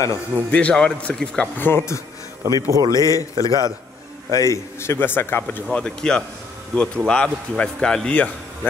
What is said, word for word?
Mano, não vejo a hora disso aqui ficar pronto pra mim ir pro rolê, tá ligado? Aí, chegou essa capa de roda aqui, ó, do outro lado, que vai ficar ali, ó, né?